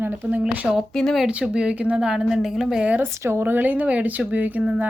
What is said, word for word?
ഞാനിപ്പോൾ നിങ്ങൾ ഷോപ്പിൽ നിന്ന് മേടിച്ച് ഉപയോഗിക്കുന്നതാണെന്നുണ്ടെങ്കിലും വേറെ സ്റ്റോറുകളിൽ നിന്ന് മേടിച്ച് ഉപയോഗിക്കുന്നതാണ്